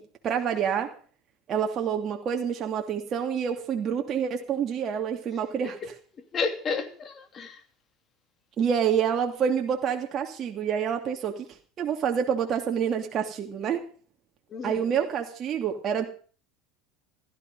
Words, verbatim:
para variar, ela falou alguma coisa, me chamou a atenção e eu fui bruta e respondi ela e fui mal criada. E aí ela foi me botar de castigo. E aí ela pensou, o que, que eu vou fazer para botar essa menina de castigo, né? Uhum. Aí o meu castigo era